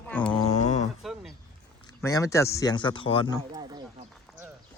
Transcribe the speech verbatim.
อ๋อไม่งั้นมันจะเสียงสะท้อนเนาะ